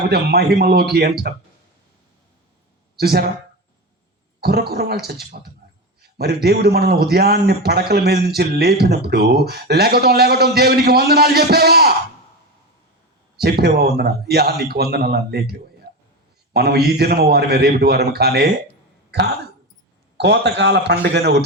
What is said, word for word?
లేకపోతే మహిమలోకి ఎంటర్. చూసారా, కుర్ర కుర్ర వాళ్ళు చచ్చిపోతున్నారు. మరి దేవుడు మనల్ని ఉదయాన్నే పడకల మీద నుంచి లేపినప్పుడు లేకటం లేకటం దేవునికి వందనాలు చెప్పేవా చెప్పేవా వందనాలు యా నీకు వందనాలు అని లేపేవయ్యా. మనం ఈ దినము వారమే రేపటి వారము కానే కాదు. కోతకాల పండుగని ఒకటి